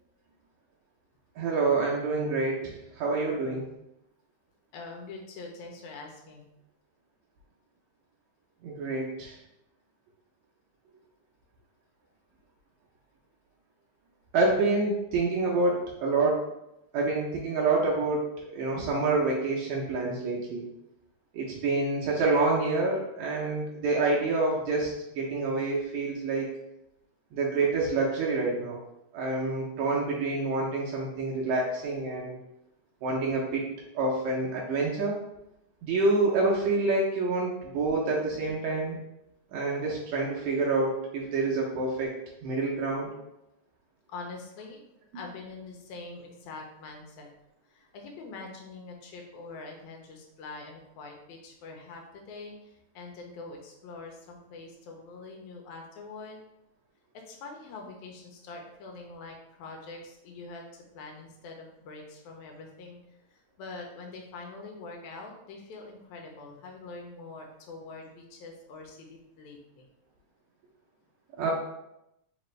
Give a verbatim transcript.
Hello, I'm doing great. How are you doing? Oh, I'm good too. Thanks for asking. Great. I've been thinking about a lot. I've been thinking a lot about, you know, summer vacation plans lately. It's been such a long year, and the idea of just getting away feels like the greatest luxury right now. I'm torn between wanting something relaxing and wanting a bit of an adventure. Do you ever feel like you want both at the same time? I'm just trying to figure out if there is a perfect middle ground. Honestly, I've been in the same exact mindset. I keep imagining a trip where I can just lie on a quiet beach for half the day and then go explore someplace totally new afterward. It's funny how vacations start feeling like projects you have to plan instead of breaks from everything. But when they finally work out, they feel incredible. Have you learned more toward beaches or cities lately?